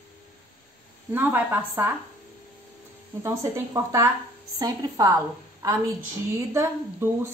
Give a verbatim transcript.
não vai passar. Então, você tem que cortar, sempre falo, a medida do